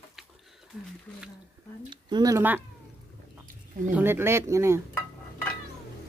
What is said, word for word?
นี่หรือมะตัวเล็ดๆอย่างนี้